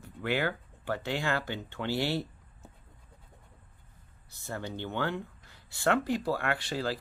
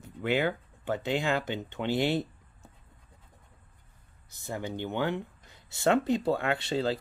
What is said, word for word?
rare, but they happen. twenty-eight, seventy-one. Some people actually like